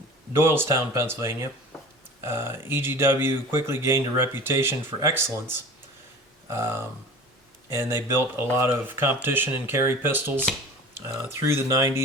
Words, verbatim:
Doylestown, Pennsylvania. Uh, E G W quickly gained a reputation for excellence, um, and they built a lot of competition and carry pistols uh, through the nineties.